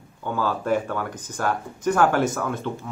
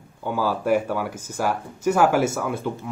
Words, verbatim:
omaa tehtävää ainakin sisä, sisäpelissä onnistui